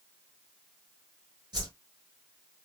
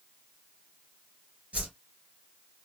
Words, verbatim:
(no speech)